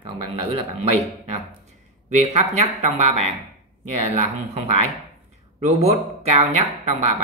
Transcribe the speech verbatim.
còn bạn nữ là bạn mì. Việc thấp nhất trong ba bạn như là không không phải. Robot cao nhất trong ba bạn